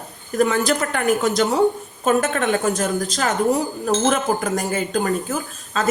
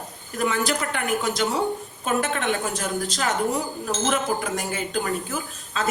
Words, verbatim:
இது மஞ்சள் பட்டாணி கொஞ்சமும் கொண்டக்கடலை கொஞ்சம் இருந்துச்சு, அதுவும் ஊற போட்டிருந்தேங்க எட்டு மணிக்கூர். அதே